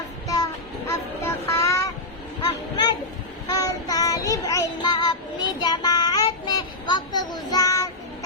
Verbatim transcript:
अहमद हर तालिब इल्म अपनी जमात में वक्त गुजार